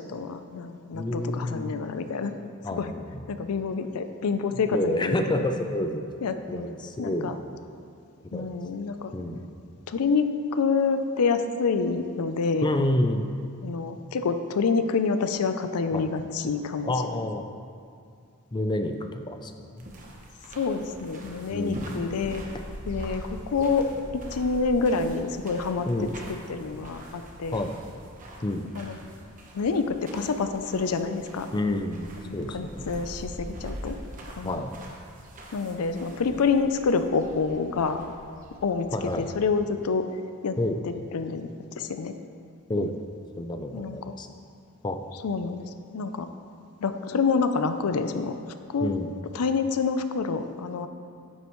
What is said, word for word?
とは納豆とか挟みながらみたいな、すごいなんか貧乏みたい貧乏生活みたいなやってなんかうんなんか鶏肉って安いので、の結構鶏肉に私は偏りがちかもしれない。胸肉とかそうですね、胸肉で、でここいち、にねんぐらいにすごいハマって作ってるのがあって、うんはいうん、あの胸肉ってパサパサするじゃないですか、うん、加熱しすぎちゃうと、はい、なのでそのプリプリに作る方法がを見つけて、はいはい、それをずっとやってるんですよね。うん、そんなのもなんかあそうなんです。なんかそれもなんか楽で、その袋、うん、耐熱の袋、あの